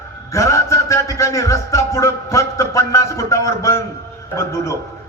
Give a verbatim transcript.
घराचा त्या ठिकाणी रस्ता पुढे फक्त पन्नास फुटावर बंद बदलू